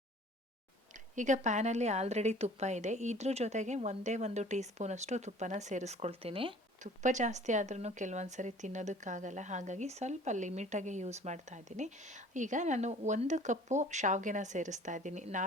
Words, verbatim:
ಈಗ ಪ್ಯಾನಲ್ಲಿ ಆಲ್ರೆಡಿ ತುಪ್ಪ ಇದೆ. ಇದ್ರ ಜೊತೆಗೆ ಒಂದೇ ಒಂದು ಟೀ ಸ್ಪೂನಷ್ಟು ತುಪ್ಪನ ಸೇರಿಸ್ಕೊಳ್ತೀನಿ. ತುಪ್ಪ ಜಾಸ್ತಿ ಆದ್ರೂ ಕೆಲವೊಂದು ಸರಿ ತಿನ್ನೋದಕ್ಕಾಗಲ್ಲ, ಹಾಗಾಗಿ ಸ್ವಲ್ಪ ಲಿಮಿಟಾಗಿ ಯೂಸ್ ಮಾಡ್ತಾ ಇದ್ದೀನಿ. ಈಗ ನಾನು ಒಂದು ಕಪ್ಪು ಶಾವಿಗೆನ ಸೇರಿಸ್ತಾ ಇದ್ದೀನಿ.